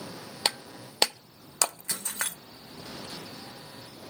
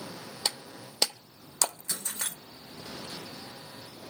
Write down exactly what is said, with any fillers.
(no speech)